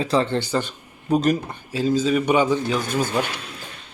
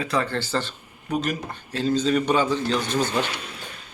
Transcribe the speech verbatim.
Evet arkadaşlar, bugün elimizde bir brother yazıcımız var.